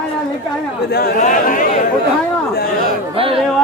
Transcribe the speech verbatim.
Udahan mo.